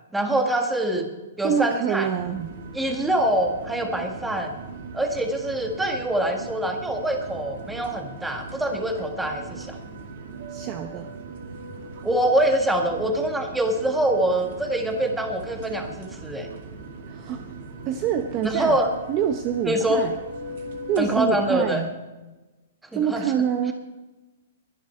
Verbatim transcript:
然后它是有三菜一肉还有白饭，而且就是对于我来说啦，因为我胃口没有很大，不知道你胃口大还是小？小的。我我也是小的，我通常有时候我这个一个便当我可以分两次吃哎、欸。可是等一下，然后六十五，你说很夸张对不对？怎么可能？